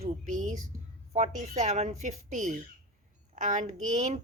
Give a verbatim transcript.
rupees forty-seven fifty and gain